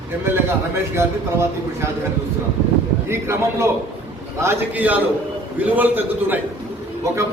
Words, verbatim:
ఎమ్మెల్యేగా రమేష్ గారిని, తర్వాత ఇప్పుడు షాజహాన్ చూస్తున్నాం. ఈ క్రమంలో రాజకీయాలు విలువలు తగ్గుతున్నాయి. ఒక